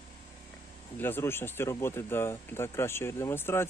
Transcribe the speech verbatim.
Для зручності роботи, для, для кращої демонстрації